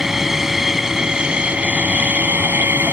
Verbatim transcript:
(no speech)